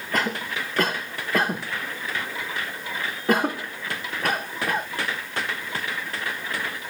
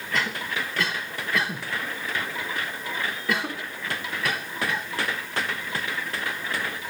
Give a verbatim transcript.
(no speech)